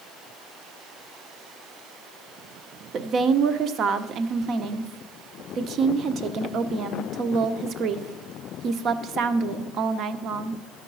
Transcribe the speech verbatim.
But vain were her sobs and complainings. The king had taken opium to lull his grief. He slept soundly all night long.